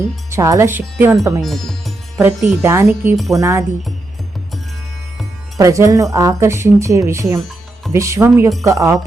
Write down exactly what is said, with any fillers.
చాలా శక్తివంతమైనది. ప్రతి దానికి పునాది ప్రజలను ఆకర్షించే విషయం. విశ్వం యొక్క ఆపు